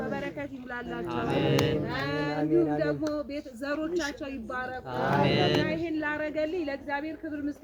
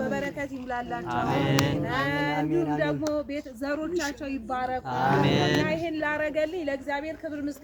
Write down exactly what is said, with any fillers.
በበረከት ይምላላቸው አሜን አሜን ደግሞ ቤት ዘሮቻቸው ይባረኩ እና ይሄን ላረገልኝ ለእግዚአብሔር ክብር